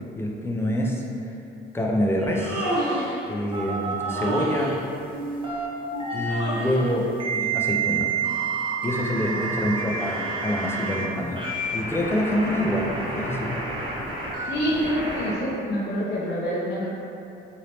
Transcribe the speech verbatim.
y, y no es carne de res, eh, cebolla y luego eh, aceituna. Y eso se le echa dentro a, a la masita de pan. Y creo que la gente es igual. Sí, sí, me acuerdo que probé